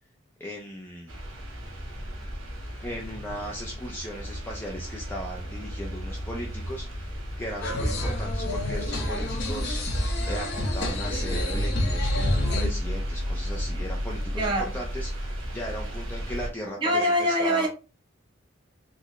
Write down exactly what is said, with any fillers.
en, en unas excursiones espaciales que estaban dirigiendo unos políticos que eran muy importantes porque estos políticos eh, apuntaban a ser elegidos como presidentes, cosas así, eran políticos ya. importantes. Ya era un punto en que la Tierra ya, ya, ya, ya, ya.